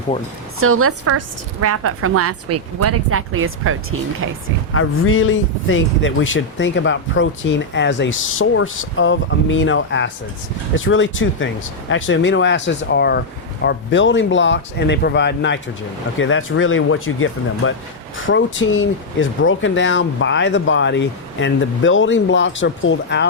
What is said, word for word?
important. So let's first wrap up from last week. What exactly is protein, Casey? I really think that we should think about protein as a source of amino acids. It's really two things. Actually, amino acids are are building blocks and they provide nitrogen. Okay, that's really what you get from them. But protein is broken down by the body and the building blocks are pulled out